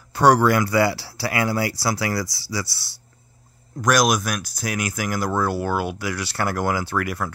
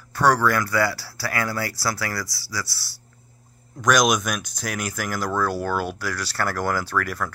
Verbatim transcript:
programmed that to animate something that's that's relevant to anything in the real world. They're just kind of going in three different